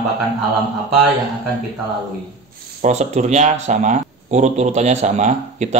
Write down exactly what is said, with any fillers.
Bahkan alam apa yang akan kita lalui. Prosedurnya sama, urut-urutannya sama. Kita